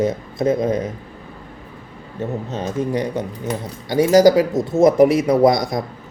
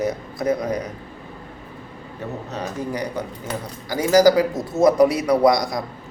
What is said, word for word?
เขาเรียกอะไรเดี๋ยวผมหาที่แงะก่อนนี่ครับอันนี้น่าจะเป็นปู่ทวดเตารีดนวะครับ